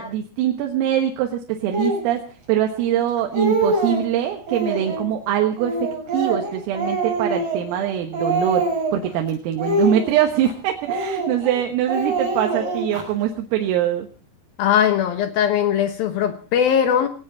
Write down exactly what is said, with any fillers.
distintos médicos, especialistas, pero ha sido imposible que me den como algo efectivo, especialmente para el tema del dolor, porque también tengo endometriosis. no sé, no sé si te pasa a ti o cómo es tu periodo. Ay, no, yo también le sufro, pero